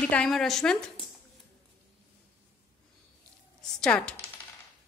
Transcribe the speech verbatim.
The timer, Ashwant. Start.